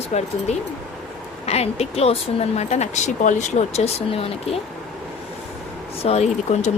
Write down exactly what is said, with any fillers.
పడుతుంది. యాంటిక్లో వస్తుంది అనమాట, నక్షి పాలిష్లో వచ్చేస్తుంది మనకి. సారీ ఇది కొంచెం